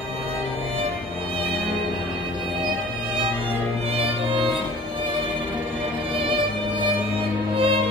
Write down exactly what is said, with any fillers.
(no speech)